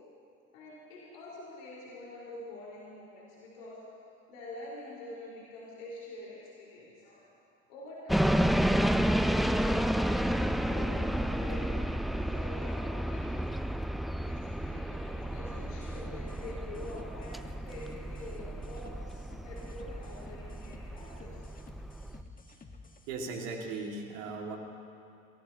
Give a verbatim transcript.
And it also creates vulnerable bonding moments because the learning journey becomes a shared experience. Over time, these moments get evolved and they become bonds that grow as the learning passes. Yes, exactly. Uh,